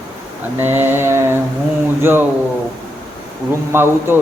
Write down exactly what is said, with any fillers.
અને હું જો રૂમમાં ઉતો